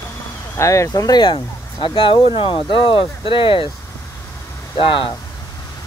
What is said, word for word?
A ver, sonrían. Acá, uno, dos, tres. Ya.